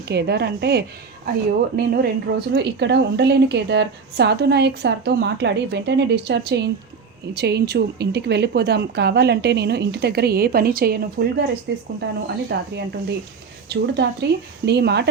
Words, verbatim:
కేదార్ అంటే, అయ్యో నేను రెండు రోజులు ఇక్కడ ఉండలేను కేదార్, సాధు నాయక్ సార్తో మాట్లాడి వెంటనే డిశ్చార్జ్ చేయి చేయించు ఇంటికి వెళ్ళిపోదాం, కావాలంటే నేను ఇంటి దగ్గర ఏ పని చేయను, ఫుల్గా రెస్ట్ తీసుకుంటాను అని ధాత్రి అంటుంది. చూడు ధాత్రి, నీ మాట